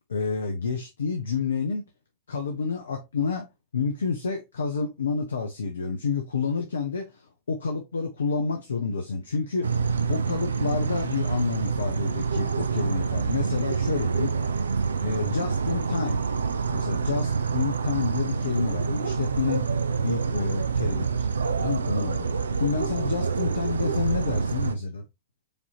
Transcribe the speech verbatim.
e, geçtiği cümlenin kalıbını aklına mümkünse kazımanı tavsiye ediyorum. Çünkü kullanırken de o kalıpları kullanmak zorundasın. Çünkü o kalıplarda bir anlam ifade edecek o kelime ifade. Mesela şöyle diyeyim. E, just in time. Mesela just in time diye bir kelime var. İşletmenin bir e, kelimedir. Şimdi ben sana just in time desen ne dersin mesela?